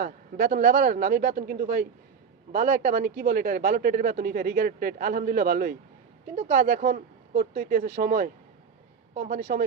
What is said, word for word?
বেতন লেবারের না, আমি বেতন কিন্তু ভাই ভালো একটা মানে কি বলে এটা ভালো ট্রেডের বেতনই ভাই, রিগারেড ট্রেড আলহামদুলিল্লাহ ভালোই, কিন্তু কাজ এখন করতে হইতেছে সময়, কোম্পানির সময়